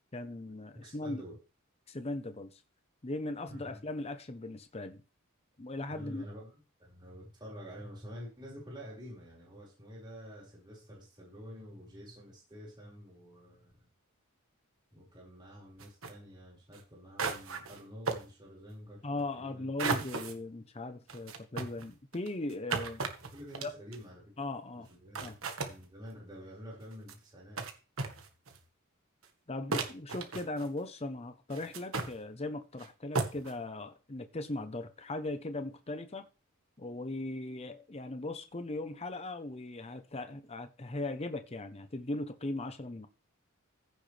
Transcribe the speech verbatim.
كان اسمه اكسباندبل. اكسبندبلز. دي من افضل افلام الاكشن بالنسبه لي، والى حد ما. انا بقى انا بتفرج عليه بس هو الناس دي كلها قديمه يعني. هو اسمه ايه ده؟ سيلفستر ستالوني وجيسون ستيثام و... وكان معاهم ناس تانية مش عارف، كان معاهم ارنولد شوارزنيجر اه ارنولد، ومش عارف تقريبا في اه كل دي ناس قديمه على فكره. اه اه من اه زمان ده بيعملوا افلام من التسعينات. طب شوف كده، انا بص انا هقترح لك آه، زي ما اقترحت لك كده، انك تسمع دارك، حاجه كده مختلفه. ويعني بص كل يوم حلقه، وهيعجبك يعني، هتديله تقييم عشرة من